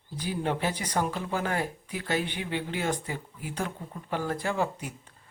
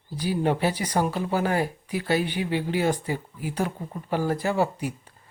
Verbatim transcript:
जी नफ्याची संकल्पना आहे ती काहीशी वेगळी असते इतर कुक्कुटपालनाच्या बाबतीत.